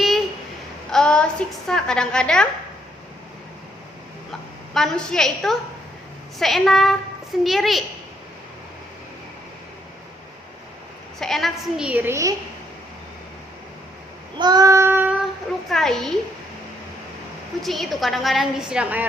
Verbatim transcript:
uh, siksa. Kadang-kadang manusia itu seenak sendiri, seenak sendiri melukai kucing itu. Kadang-kadang disiram air